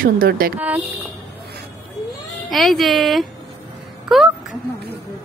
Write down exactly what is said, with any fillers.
সুন্দর দেখ। এই যে কুক